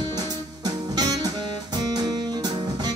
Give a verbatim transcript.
(no speech)